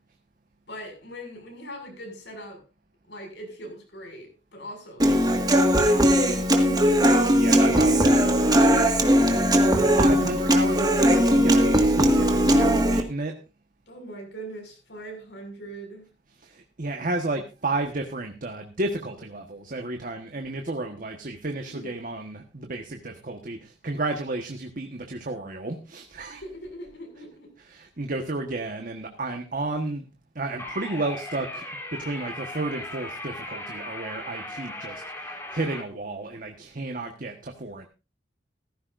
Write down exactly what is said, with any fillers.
But when when you have a good setup, like, it feels great, but also I got my name oh my goodness, five hundred. Yeah, it has like five different uh, difficulty levels every time. I mean, it's a roguelike, so you finish the game on the basic difficulty. Congratulations, you've beaten the tutorial. And go through again, and I'm on... I'm pretty well stuck between like the third and fourth difficulty, where I keep just hitting a wall, and I cannot get to four